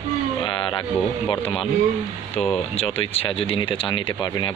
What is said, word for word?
রাখবো বর্তমান। তো যত ইচ্ছা যদি নিতে চান নিতে পারবেন